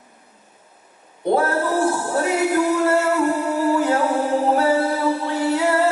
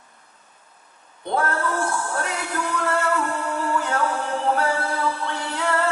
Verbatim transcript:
ونخرج له يوم